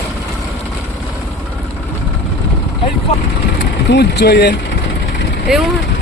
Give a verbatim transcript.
શું જોઈએ એવું